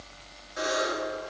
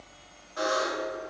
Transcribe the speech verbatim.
(no speech)